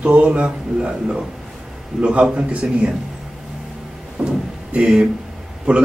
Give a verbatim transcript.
todos la, la, los, los outcomes que se miden. Eh,